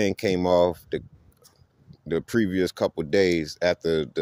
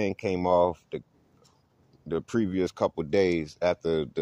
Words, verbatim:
came off the the previous couple days after the